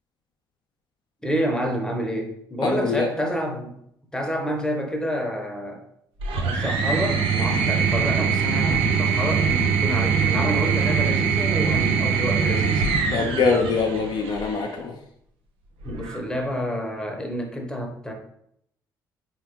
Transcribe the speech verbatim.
ايه يا معلم، عامل ايه؟ بقول لك الحمد صحيح، كنت لله. عايز العب كنت عايز العب معاك لعبه كده. اشرحها لك، ما اعرفش تفرقها، بس انا اشرحها لك ممكن تكون عارفها. هنلعب انا وانت لعبه لذيذه وهنقضي وقت لذيذ. طب جامد، يلا بينا، انا معاك اهو. بص اللعبه انك انت هت-